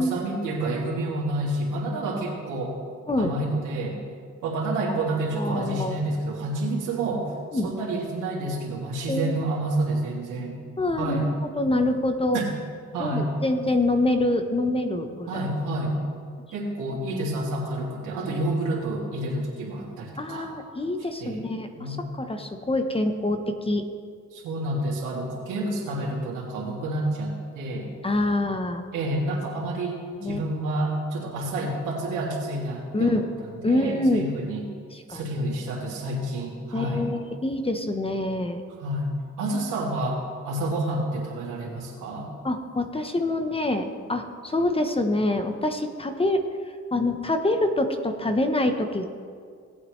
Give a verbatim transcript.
臭みっていうか、えぐみはないし、バナナが結構はい。甘いので、まあ、バナナ一本だけちょっと味しないんですけど、蜂蜜もうん。そんなに入れてないんですけど、まあ、自然の甘さで全然。ああ、なはい。るほど、なるほど。うん、はい。全然飲める、飲めるぐらはい。い。はい。結構いいです、朝軽くて。あとヨーグルト入れる時もあったりとかああ、いいですして。ね。朝からすごい健康的。そうなんです。あの、固形物食べるとなんか重くなっちゃって、ああ、えー、なんかあまり自ね。分はちょっと朝一発目はきついなって思っうん、たので、そういうふうん。うに確かするようにしたんです、最近。に。はい。ね、いいですね。はい。あずさんは朝ごはんって食べられますか？あ、私もね、あ、そうですね。私食べる、あの、食べるときと食べないとき